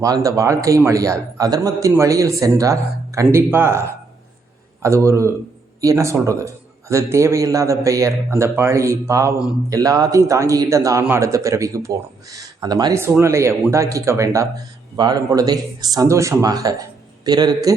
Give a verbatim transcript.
வாழ்ந்த வாழ்க்கையும் அழியாது. அதர்மத்தின் வழியில் சென்றால் கண்டிப்பாக அது ஒரு என்ன சொல்கிறது, அது தேவையில்லாத பெயர், அந்த பழி பாவம் எல்லாத்தையும் தாங்கிக்கிட்டு அந்த ஆன்மா அடுத்த பிறவிக்கு போகணும். அந்த மாதிரி சூழ்நிலையை உண்டாக்கிக்க வேண்டாம். வாழும் பொழுதே சந்தோஷமாக பிறருக்கு